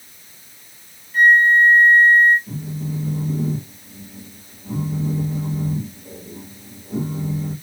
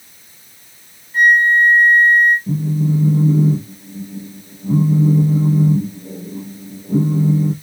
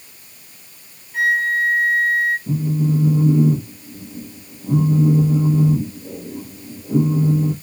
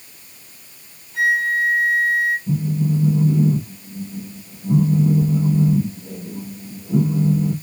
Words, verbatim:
(no speech)